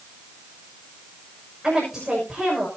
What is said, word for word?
I meant to say Pamela.